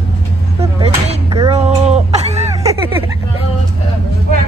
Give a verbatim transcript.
The birthday girl.